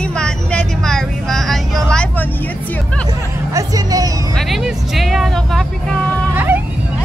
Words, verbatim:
Nelly Marima, and you're live on YouTube. What's your name? My name is Jaya of Africa. Hi.